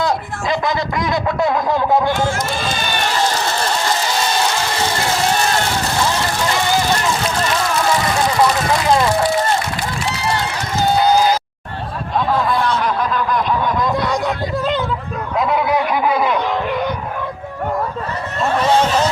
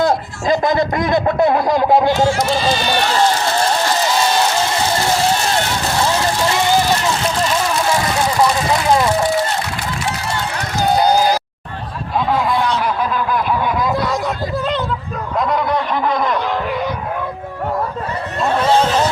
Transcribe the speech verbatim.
ये पांच तीन के पुट्टे मुसा मुकाबले करे खबर